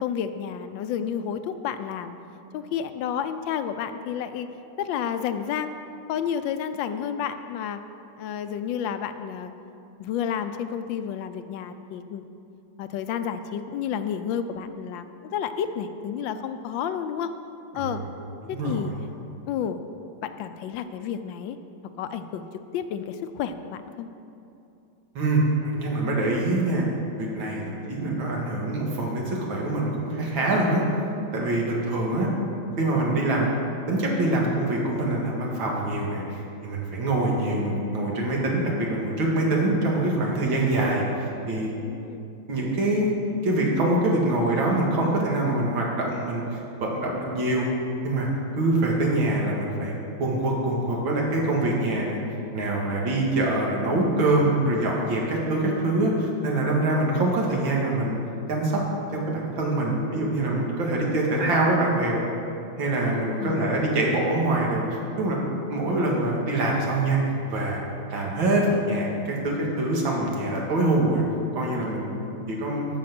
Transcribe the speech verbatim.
Công việc nhà nó dường như hối thúc bạn làm, trong khi đó em trai của bạn thì lại rất là rảnh rang, có nhiều thời gian rảnh hơn bạn mà, ờ, dường như là bạn, ờ, vừa làm trên công ty vừa làm việc nhà thì, ừm, ờ, thời gian giải trí cũng như là nghỉ ngơi của bạn là cũng rất là ít này, dường như là không có luôn, đúng không? À, Ờ, thế đúng thì rồi. ừ, bạn cảm thấy là cái việc này ấy, nó có ảnh hưởng trực tiếp đến cái sức khỏe của bạn không? Ừm, bạn nhắc mình mới để ý á nha. Việc này thậm chí là có ảnh hưởng một phần đến sức khỏe của mình cũng kha khá luôn đó. Tại vì bình thường á, khi mà mình đi làm tính chất đi làm công việc của mình là làm văn phòng nhiều nè, thì mình phải ngồi nhiều, mình ngồi trên máy tính, đặc biệt là ngồi trước máy tính trong một cái khoảng thời gian dài. Thì những cái cái việc thông qua cái việc ngồi đó mình không có thể nào mà mình hoạt động, mình vận động được nhiều, nhưng mà cứ về tới nhà là mình phải quần quật, quần quật với lại cái công việc nhà nè, nào là đi chợ rồi nấu cơm, rồi dọn dẹp các thứ, các thứ á, nên là đâm ra mình không có thời gian mà mình chăm sóc cho cái bản thân mình. Ví dụ như là mình có thể đi chơi thể thao với bạn bè, hay là mình có thể đi chạy bộ ở ngoài được. Nói chung là mỗi lần mà đi làm xong nha, về làm hết việc nhà các thứ, các thứ xong rồi nhà đã tối hù rồi, coi như là mình chỉ có